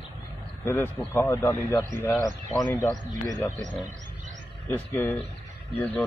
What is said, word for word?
फिर इसको खाद डाली जाती है, पानी दिए जाते हैं। इसके ये जो